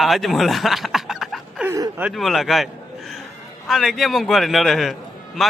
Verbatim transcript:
હજમોલા હજમોલા ખાય આને કેમ ઊંઘવારે નડે છે